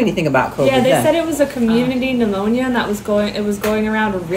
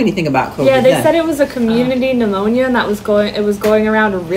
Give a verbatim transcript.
anything about COVID. Yeah, they then. said it was a community uh, pneumonia and that was going it was going around